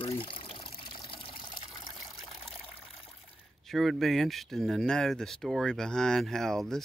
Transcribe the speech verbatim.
spring. Sure would be interesting to know the story behind how this